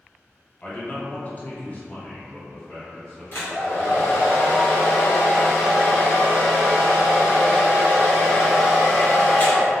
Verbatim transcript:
I did not want to take his money, but the fact that such a